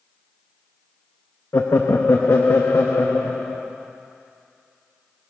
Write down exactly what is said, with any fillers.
(no speech)